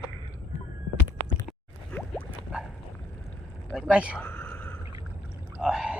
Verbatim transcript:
Ito guys. Ah.